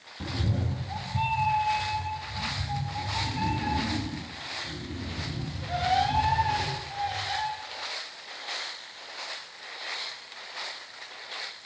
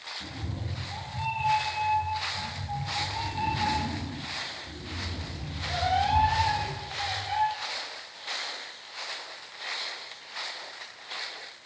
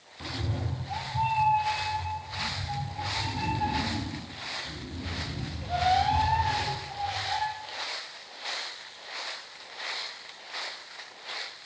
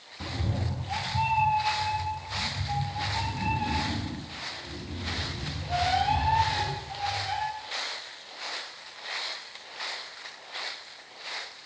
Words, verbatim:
(no speech)